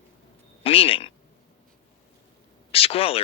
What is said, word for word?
Meaning. Squalor